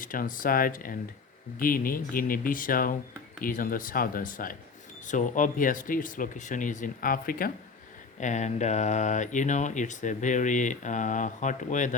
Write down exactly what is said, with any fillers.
eastern side and Guinea, Guinea-Bissau is on the southern side. So obviously its location is in Africa, and uh, you know it's a very uh, hot weather.